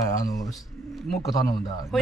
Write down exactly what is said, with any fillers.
あのもう一個頼んだ